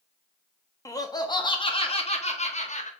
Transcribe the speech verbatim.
(no speech)